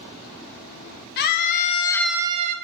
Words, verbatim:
(no speech)